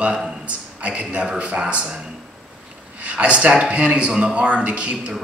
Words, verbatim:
buttons I could never fasten. I stacked pennies on the arm to keep the